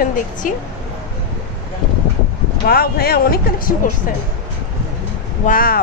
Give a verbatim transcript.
দেখছি। ওয়াও ভাইয়া অনেক কালেকশন করছেন। ওয়াও